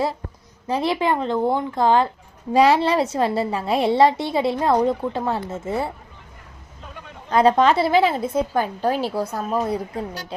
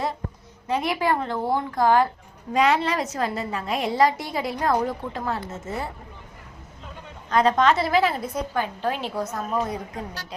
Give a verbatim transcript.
நிறைய பேர் அவங்களோட ஓன் கார் வேன்லாம் வச்சு வந்திருந்தாங்க. எல்லா டீ கடையிலுமே அவ்வளோ கூட்டமாக இருந்தது. அதை பார்த்துட்டுமே நாங்கள் டிசைட் பண்ணிட்டோம் இன்றைக்கி ஒரு சம்பவம் இருக்குன்னுட்டு.